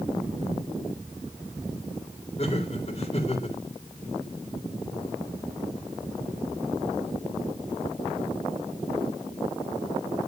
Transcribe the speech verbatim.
(no speech)